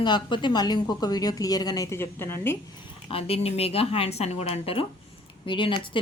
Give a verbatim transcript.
కాకపోతే మళ్ళీ ఇంకొక వీడియో క్లియర్గా అయితే చెప్తానండి. దీన్ని మెగా హ్యాండ్స్ అని కూడా అంటారు. వీడియో నచ్చితే